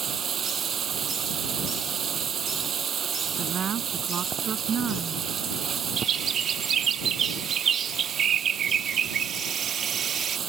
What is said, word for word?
At last the clock struck nine.